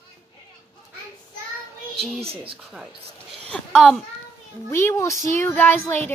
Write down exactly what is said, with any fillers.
Jesus Christ. Um, we will see you guys later.